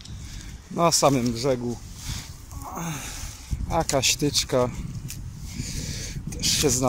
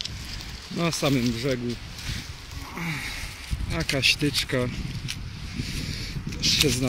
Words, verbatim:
na samym brzegu. Taka ścieżka też się zna.